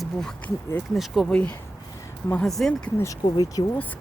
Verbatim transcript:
Був книжковий магазин, книжковий кіоск.